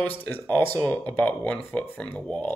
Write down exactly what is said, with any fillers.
post is also about one foot from the wall.